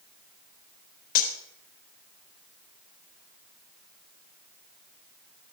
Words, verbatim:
(no speech)